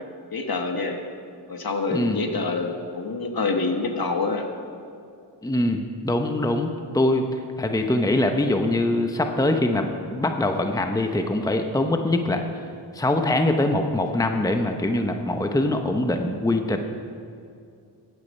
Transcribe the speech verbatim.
giấy tờ nha, rồi sau rồi giấy Ừm. tờ cũng hơi bị nhức đầu á. Ừm, đúng, đúng. Tôi tại vì tôi nghĩ là ví dụ như sắp tới khi mà bắt đầu vận hành đi thì cũng phải tốn ít nhất là sáu tháng cho tới một một năm để mà, kiểu như là, mọi thứ nó ổn định, quy trình.